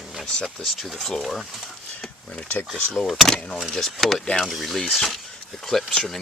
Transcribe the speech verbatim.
I'm going to set this to the floor. We're going to take this lower panel and just pull it down to release the clips from